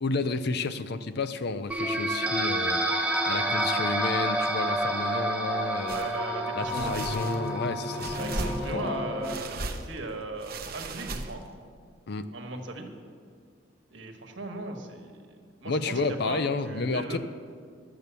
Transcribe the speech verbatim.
au-delà de réfléchir sur le temps qui passe, tu vois, on réfléchit aussi euh, à la condition humaine, tu vois, l'enfermement, euh, la trahison. Ouais, c'est ça. Tu vois, euh, c'était euh, alcoolique, je crois, mm. à un moment de sa vie. Et franchement, non, c'est. Moi, Moi tu vois, pareil, hein, même après.